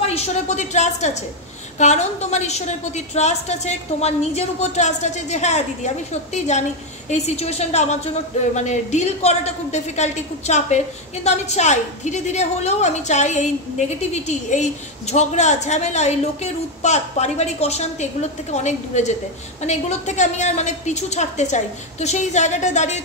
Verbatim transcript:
তোমার ঈশ্বরের প্রতি ট্রাস্ট আছে, কারণ তোমার ঈশ্বরের প্রতি ট্রাস্ট আছে, তোমার নিজের উপর ট্রাস্ট আছে যে হ্যাঁ দিদি আমি সত্যিই জানি এই সিচুয়েশনটা আমার জন্য মানে ডিল করাটা খুব ডিফিকাল্টি, খুব চাপের, কিন্তু আমি চাই ধীরে ধীরে হলেও আমি চাই এই নেগেটিভিটি, এই ঝগড়া ঝামেলা, এই লোকের উৎপাত, পারিবারিক অশান্তি এগুলোর থেকে অনেক দূরে যেতে, মানে এগুলোর থেকে আমি আর মানে পিছু ছাড়তে চাই। তো সেই জায়গাটা দাঁড়িয়ে